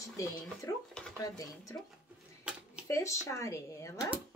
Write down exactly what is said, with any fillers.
de dentro pra dentro, fechar ela